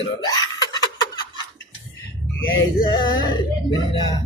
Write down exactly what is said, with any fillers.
guys,